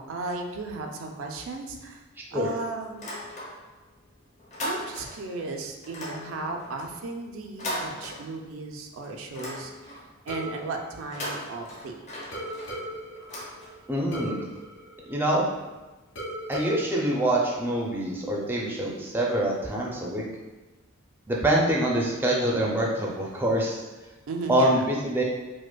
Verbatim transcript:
I do have some questions. Sure. Um, I'm just curious, you know, how often do you watch movies or shows, and at what time of the? Mm. You know, I usually watch movies or T V shows several times a week, depending on the schedule and workload, of course. Mm-hmm, On yeah. busy days,